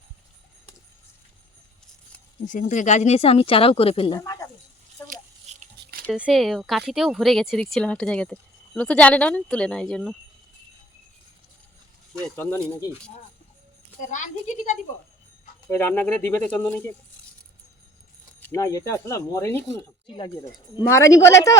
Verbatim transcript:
সেখান থেকে গাছ নিয়ে এসে আমি চারাও করে ফেললাম। সে কাঠিতেও ভরে গেছে দেখছিলাম একটা জায়গাতে, লোক তো জানে না তুলে না, এই জন্য। চন্দনী নাকি রান্না করে দিবে তো চন্দনীকে? না এটা আসলে মরেনি, কোনো শক্তি লাগিয়ে দেয় মরেনি বলে তো